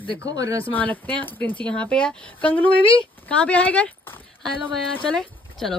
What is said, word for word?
देखो और सामान रखते हैं। प्रिंसी यहाँ पे है। कंगनू बेबी कहाँ पे है घर? हेलो भैया चले चलो